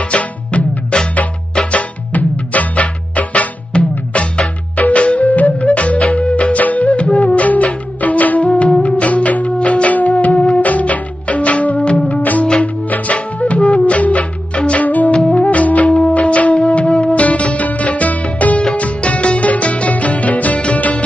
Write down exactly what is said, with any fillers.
(no speech)